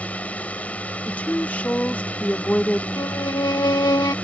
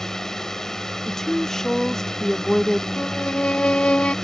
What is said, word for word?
The two shoals to be avoided